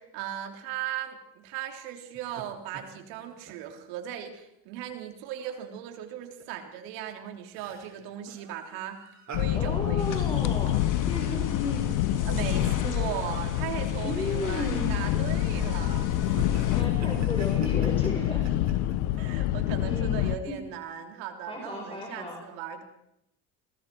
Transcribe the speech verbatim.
啊，它它是需要把几张纸合在，你看你作业很多的时候就是散着的呀，然后你需要这个东西把它规整回去。啊，没错，太聪明了，你答对了。太酷了，不学这个。我可能出的有点难，好的，那我们下次玩。